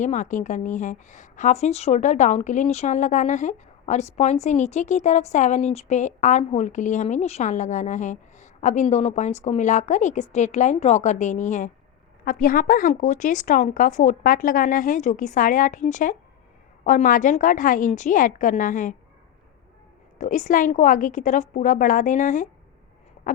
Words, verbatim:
ये मार्किंग करनी है। हाफ इंच शोल्डर डाउन के लिए निशान लगाना है और इस पॉइंट से नीचे की तरफ सेवन इंच पे आर्म होल के लिए हमें निशान लगाना है। अब इन दोनों पॉइंट्स को मिलाकर एक स्ट्रेट लाइन ड्रॉ कर देनी है। अब यहाँ पर हमको चेस्ट राउंड का फोर्थ पार्ट लगाना है जो कि साढ़े आठ इंच है और मार्जिन का ढाई इंच ही ऐड करना है। तो इस लाइन को आगे की तरफ पूरा बढ़ा देना है।